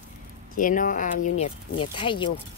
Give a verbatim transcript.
Chị nó nhiều nhiệt nhiệt thay dù